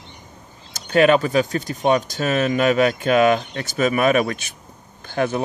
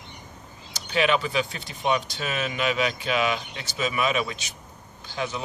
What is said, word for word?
paired up with a fifty-five turn Novak uh, Expert motor, which has a